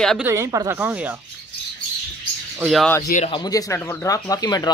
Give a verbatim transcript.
अभी तो यहीं पर था, कहाँ गया? ओ यार ये रहा, मुझे इस नेटवर्क वाकई में डरा